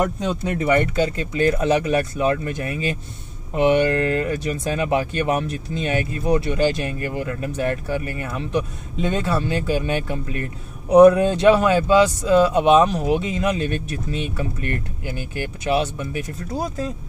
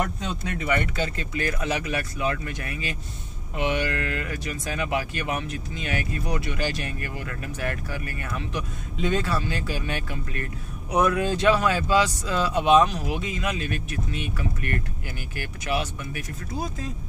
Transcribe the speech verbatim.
Slot में उतने divide करके प्लेयर अलग अलग स्लॉट में जाएंगे और जो है ना बाकी आवाम जितनी आएगी वो जो रह जाएंगे वो रैंडम्स ऐड कर लेंगे। हम तो लिविक हमने करना है कंप्लीट। और जब हमारे पास आवाम हो गई ना लिविक जितनी कंप्लीट, यानी कि पचास बंदे फिफ्टी टू होते हैं